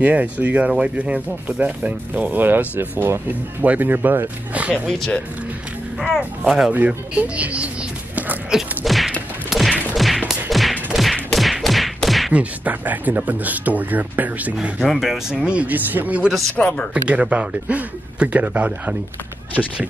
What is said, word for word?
Yeah, so you gotta wipe your hands off with that thing. What else is it for? Wiping your butt. I can't reach it. I'll help you. You need to stop acting up in the store. You're embarrassing me. You're embarrassing me. You just hit me with a scrubber. Forget about it. Forget about it, honey. Just kidding.